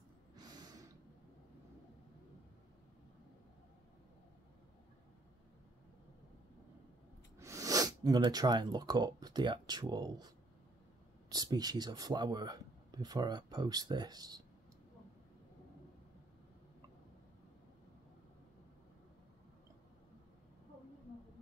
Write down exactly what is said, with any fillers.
I'm going to try and look up the actual species of flower before I post this.